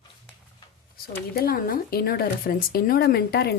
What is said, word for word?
So இதெல்லாம் தான் என்னோட ரெஃபரன்ஸ். என்னோட மென்டார்